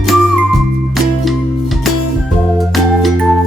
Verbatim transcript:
(no speech)